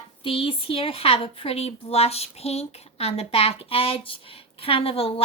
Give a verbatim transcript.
These here have a pretty blush pink on the back edge, kind of a